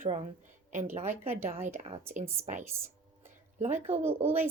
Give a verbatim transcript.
wrong and Laika died out in space. Laika will always